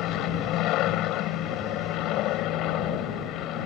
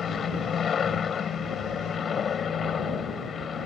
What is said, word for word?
(no speech)